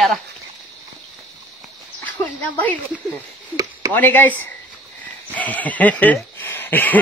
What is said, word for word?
Oh nih guys.